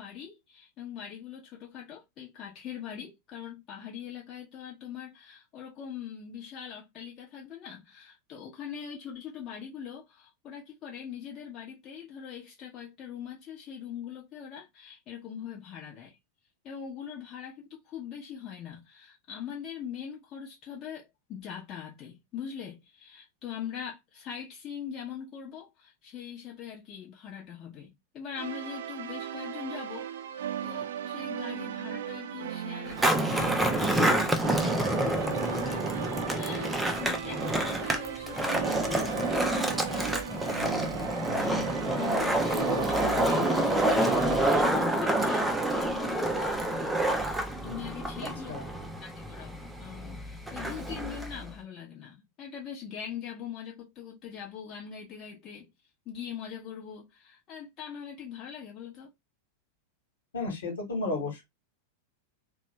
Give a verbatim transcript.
বাড়ি এবং বাড়িগুলো ছোটোখাটো এই কাঠের বাড়ি, কারণ পাহাড়ি এলাকায় তো আর তোমার ওরকম বিশাল অট্টালিকা থাকবে না। তো ওখানে ওই ছোট ছোট বাড়িগুলো ওরা কি করে, নিজেদের বাড়িতেই ধরো এক্সট্রা কয়েকটা রুম আছে, সেই রুমগুলোকে ওরা এরকমভাবে ভাড়া দেয় এবং ওগুলোর ভাড়া কিন্তু খুব বেশি হয় না। আমাদের মেন খরচটা হবে যাতায়াতে, বুঝলে? তো আমরা সাইট সিইং যেমন করব সেই হিসাবে আর কি ভাড়াটা হবে। এবার আমরা যেহেতু বেশ কয়েকজন যাব, তো সেই গাড়ির ভাড়াটা আর কি শেয়ার গ্যাং যাব, মজা করতে করতে যাব, গান গাইতে গাইতে গিয়ে মজা করব, তা নাহলে ঠিক ভালো লাগে বলো তো? না না, সে তো তোমার অবশ্যই।